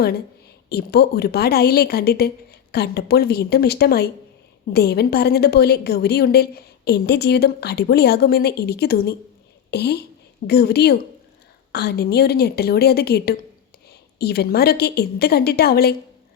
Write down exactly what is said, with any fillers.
ആണ്. ഇപ്പോൾ ഒരുപാടായില്ലേ കണ്ടിട്ട്. കണ്ടപ്പോൾ വീണ്ടും ഇഷ്ടമായി. ദേവൻ പറഞ്ഞതുപോലെ ഗൗരിയുണ്ടിൽ എൻ്റെ ജീവിതം അടിപൊളിയാകുമെന്ന് എനിക്ക് തോന്നി. ഏ ഗൗരിയോ? അനന്യ ഒരു ഞെട്ടലോടെ അത് കേട്ടു. ഇവന്മാരൊക്കെ എന്ത് കണ്ടിട്ടാ അവളെ?